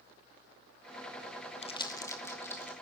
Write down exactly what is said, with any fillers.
(no speech)